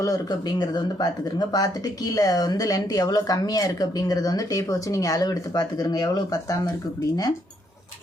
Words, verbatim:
எவ்வளோ இருக்குது அப்படிங்கிறத வந்து பார்த்துக்கிறங்க. பார்த்துட்டு கீழே வந்து லென்த் எவ்வளோ கம்மியாக இருக்குது அப்படிங்கிறத வந்து டேப்பை வச்சு நீங்கள் அளவு எடுத்து பார்த்துக்கிறங்க எவ்வளோ பத்தாமல் இருக்குது அப்படின்னு.